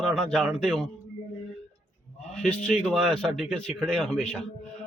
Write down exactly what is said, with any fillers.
ਜਾਣਦੇ ਹੋ ਹਿਸਟਰੀ ਗਵਾਹ ਹੈ ਸਾਡੀ ਕਿ ਅਸੀਂ ਖੜੇ ਹਾਂ ਹਮੇਸ਼ਾ।